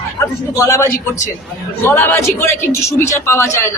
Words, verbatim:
আপনি শুধু গলাবাজি করছেন, গলাবাজি করে কিন্তু সুবিচার পাওয়া যায় না।